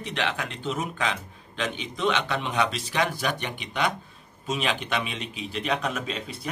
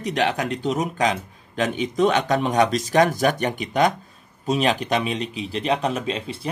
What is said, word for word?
tidak akan diturunkan, dan itu akan menghabiskan zat yang kita punya, kita miliki. Jadi akan lebih efisien